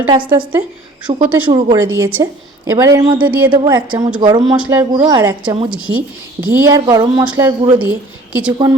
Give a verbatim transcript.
জলটা আস্তে আস্তে শুকোতে শুরু করে দিয়েছে। এবার এর মধ্যে দিয়ে দেবো এক চামচ গরম মশলার গুঁড়ো আর এক চামচ ঘি। ঘি আর গরম মশলার গুঁড়ো দিয়ে কিছুক্ষণ